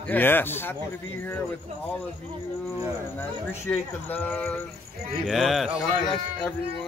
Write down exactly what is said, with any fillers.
Yes. I'm happy to be here with all of you, yeah. and I appreciate the love. Yes. God bless everyone.